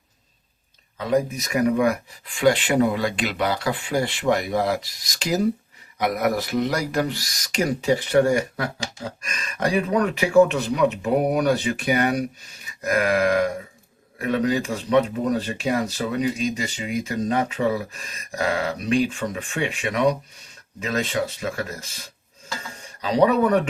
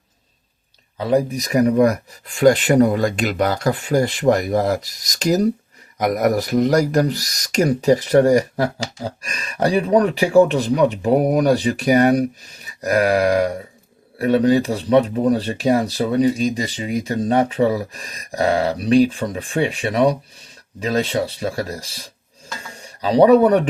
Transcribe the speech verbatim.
I like this kind of a flesh, you know, like Gilbaka flesh. Why? You add skin. I, I just like them skin texture there. And you'd want to take out as much bone as you can. Uh, eliminate as much bone as you can. So when you eat this, you eat a natural uh, meat from the fish, you know. Delicious. Look at this. And what I want to do